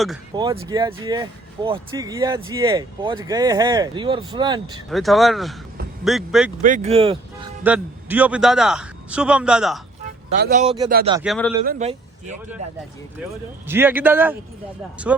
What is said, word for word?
પહોંચ ગયા છીએ પહોંચી ગયા છીએ પહોંચ ગયે હે river front with our big big big the DOP દાદા શુભમ દાદા દાદા હો કે દાદા કેમેરો લેતો ને ભાઈ જીયા કી દાદા શુભમ